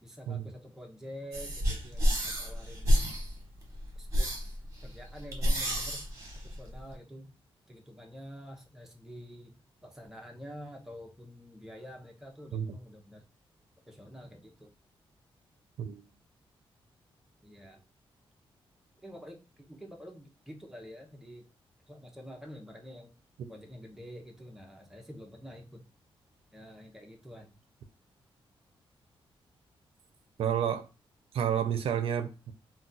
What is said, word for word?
bisa ngelakuin hmm. satu project gitu yang bisa tawarin scope kerjaan yang memang benar-benar profesional gitu, hitungannya dari segi pelaksanaannya ataupun biaya mereka tuh udah hmm. benar-benar profesional kayak gitu. Iya. Hmm. Mungkin bapak mungkin bapak lu gitu kali ya di nasional kan lembarannya yang proyeknya gede gitu. Nah saya sih belum pernah ikut ya yang kayak gituan. Kalau kalau misalnya